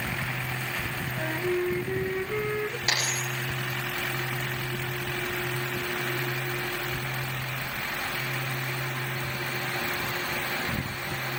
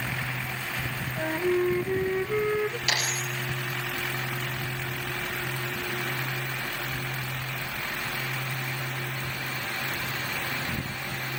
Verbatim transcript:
(no speech)